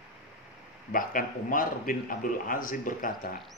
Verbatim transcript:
Bahkan Umar bin Abdul Aziz berkata,